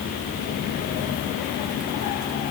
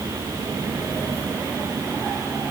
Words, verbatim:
(no speech)